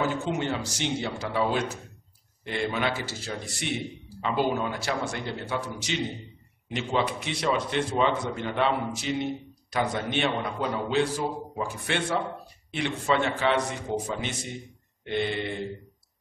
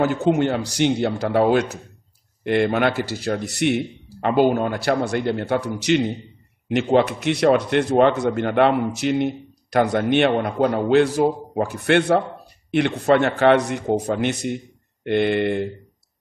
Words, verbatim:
Majukumu ya msingi ya mtandao wetu e, manake T H R C ambao una wanachama zaidi ya mia tatu nchini ni kuhakikisha watetezi wa haki za binadamu nchini Tanzania wanakuwa na uwezo wa kifedha ili kufanya kazi kwa ufanisi e,